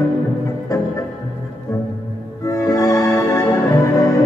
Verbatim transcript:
(no speech)